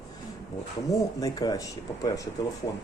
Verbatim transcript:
От, тому найкраще, по-перше, телефон